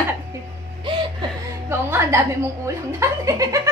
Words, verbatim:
Oo nga, dami mong ulam dati.